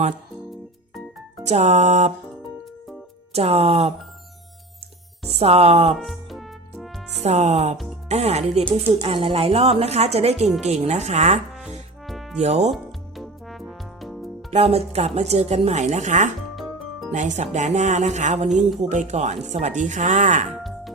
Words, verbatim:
ดจอบจอบสอบสอบอ่าเด็กๆไปฝึกอ่านหลายๆรอบนะคะจะได้เก่งๆนะคะเดี๋ยวเรามากลับมาเจอกันใหม่นะคะในสัปดาห์หน้านะคะวันนี้คุณครูไปก่อนสวัสดีค่ะ